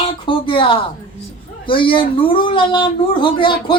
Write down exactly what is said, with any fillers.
खो गया तो ये नूरुल अल्लाह नूर हो गया।